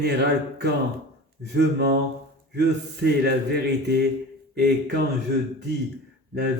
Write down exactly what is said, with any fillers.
En général, quand je mens, je sais la vérité, et quand je dis la